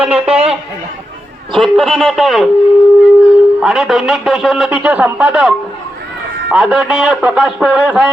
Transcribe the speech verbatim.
नेते, शेतकरी नेते आणि दैनिक देशोन्नतीचे संपादक आदरणीय प्रकाश पोळे साहेब